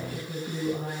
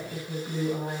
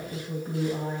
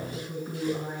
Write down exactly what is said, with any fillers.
technically I